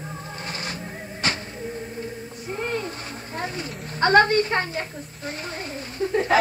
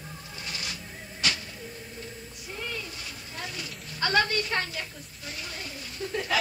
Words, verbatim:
Jeez, it's heavy. I love these kind of necklaces for you.